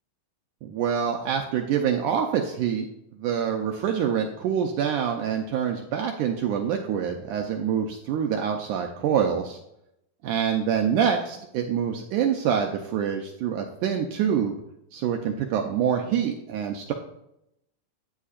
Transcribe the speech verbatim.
Well, after giving off its heat, the refrigerant cools down and turns back into a liquid as it moves through the outside coils. And then next, it moves inside the fridge through a thin tube so it can pick up more heat and start